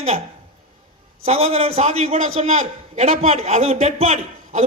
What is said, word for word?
சகோதரர் சாதி கூட சொன்னார் எடப்பாடி அது டெட் பாடி அது